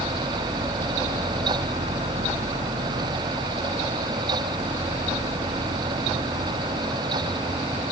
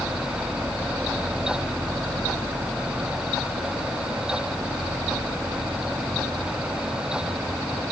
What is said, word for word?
(no speech)